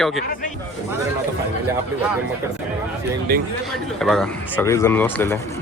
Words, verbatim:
Okay आता finally आपली झाली मकर एंडिंग हे बघा सगळे जण बसलेले आहे.